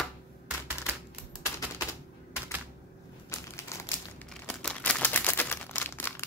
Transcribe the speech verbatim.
(no speech)